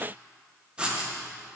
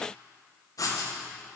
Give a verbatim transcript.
(no speech)